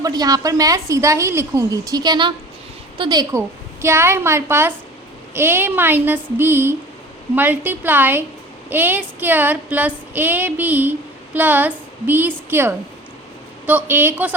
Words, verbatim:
But यहाँ पर मैं सीधा ही लिखूँगी, ठीक है ना। तो देखो क्या है हमारे पास, ए minus B multiply A square plus A B plus B square. तो ए को